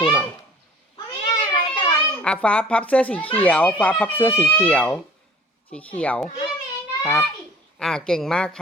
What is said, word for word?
ดูหน่อยอ่ะฟ้าพับเสื้อสีเขียวฟ้าพับเสื้อสีเขียวสีเขียวครับอ่ะเก่งมากค่ะ